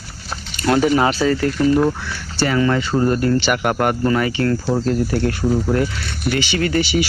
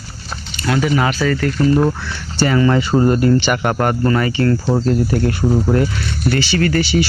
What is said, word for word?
আমাদের নার্সারিতে কিন্তু চ্যাংমাই, সূর্য ডিম, চাকাপাত, বোনাই কিং ফোর কেজি থেকে শুরু করে দেশি বিদেশি